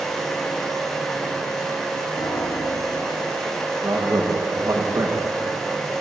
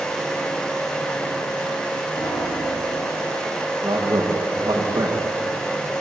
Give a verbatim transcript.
Largo, my friend.